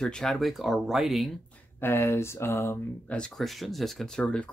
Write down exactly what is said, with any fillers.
Chadwick are writing as um, as Christians, as conservative